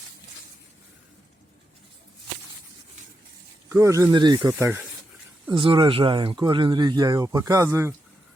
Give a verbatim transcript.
Кожен рік отак з урожаєм, кожен рік я його показую.